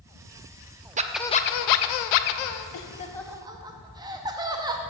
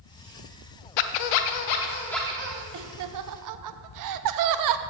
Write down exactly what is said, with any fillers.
(no speech)